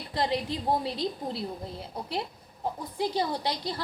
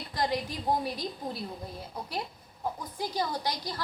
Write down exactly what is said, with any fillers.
कर रही थी वो मेरी पूरी हो गई है। ओके, और उससे क्या होता है कि हम